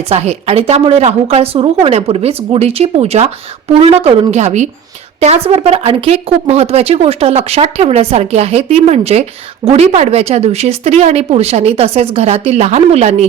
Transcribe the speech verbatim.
आहे आणि त्यामुळे राहू काळ सुरू होण्यापूर्वीच गुढीची पूजा पूर्ण करून घ्यावी। त्याचबरोबर आणखी एक खूप महत्त्वाची गोष्ट लक्षात ठेवण्यासारखी आहे ती म्हणजे गुढीपाडव्याच्या दिवशी स्त्री आणि पुरुषांनी तसेच घरातील लहान मुलांनी